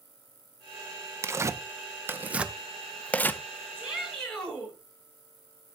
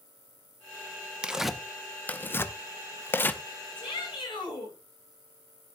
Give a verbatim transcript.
Damn you!